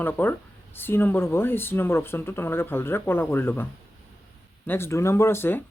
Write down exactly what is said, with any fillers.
তোমালোকৰ C number হ'ব। সেই চি নম্বৰ অপশ্যনটো তোমালোকে ভালদৰে কলা কৰি ল'বা। নেক্সট দুই নম্বৰ আছে